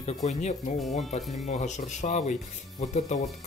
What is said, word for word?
какой нет, но он так немного шершавый. Вот это вот